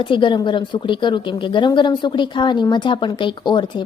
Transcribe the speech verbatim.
પછી ગરમ ગરમ સુખડી કરું, કેમ કે ગરમ ગરમ સુખડી ખાવાની મજા પણ કંઈક ઓર છે।